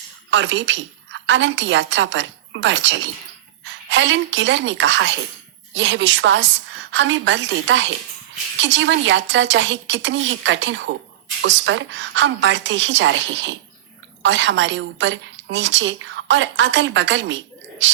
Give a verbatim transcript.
और वे भी अनंत यात्रा पर बढ़ चली। हेलेन केलर ने कहा है, यह विश्वास हमें बल देता है कि जीवन यात्रा चाहे कितनी ही कठिन हो, उस पर हम बढ़ते ही जा रहे हैं और हमारे ऊपर, नीचे और अगल बगल में